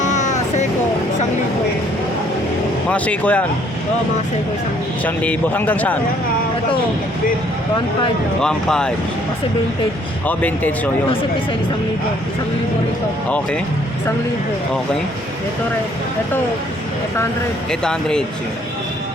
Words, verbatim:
Mga Seiko, isang libo eh. Mga Seiko yan? Oo, oh, mga Seiko, isang libo. Isang libo. Hanggang saan? Ito, one five. one five. Kasi vintage. Oh, vintage. So, yun. Ito, isa, isang libo. Isang libo nito. Okay. Isang libo. Okay. Ito, ito, eight hundred. eight hundred.